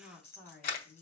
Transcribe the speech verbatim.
Oh, sorry.